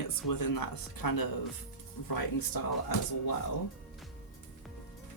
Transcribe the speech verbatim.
it's within that kind of writing style as well.